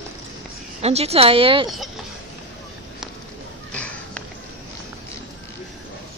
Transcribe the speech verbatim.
Aren't you tired?